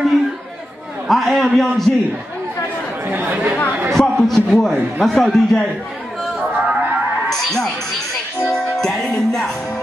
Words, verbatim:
I am Young G. Fuck with your boy. Let's go, D J. No. That in and out.